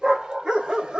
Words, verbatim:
(no speech)